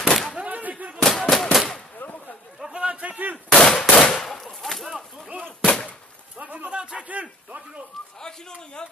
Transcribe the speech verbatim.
Kapıdan çekil. Kapıdan çekil. Sakin ol. Sakin olun ya.